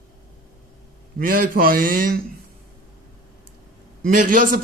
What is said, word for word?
میای پایین، مقیاس